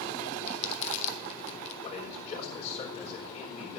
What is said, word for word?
But it is just as certain as it can be